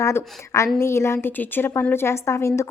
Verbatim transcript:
కాదు, అన్నీ ఇలాంటి చిచ్చర పనులు చేస్తావెందుకు?